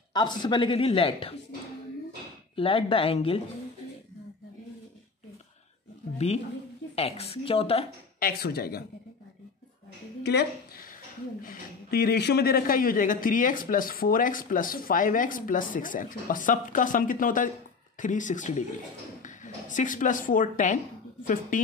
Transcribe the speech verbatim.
आप सबसे पहले के लिए late let the angle B x, क्या होता है एक्स हो जाएगा। क्लियर? तो ये रेशियो में दे रखा है, ये हो जाएगा three x plus four x plus five x plus six x, और सब का सम कितना होता है three sixty degree. Six plus four ten, fifteen